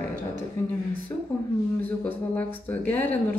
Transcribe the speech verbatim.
Yra tokių nemisiukų, misiukus valaksto geria, nors